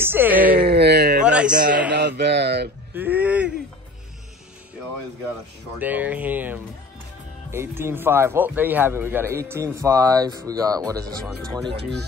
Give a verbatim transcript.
Hey, what I say? Not bad. You always got a short. There him. eighteen five. Oh, there you have it. We got an eighteen five. We got, what is this one? twenty-three.